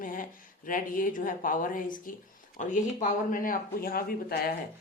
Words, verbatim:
में है। रेड ये जो है पावर है इसकी, और यही पावर मैंने आपको यहाँ भी बताया है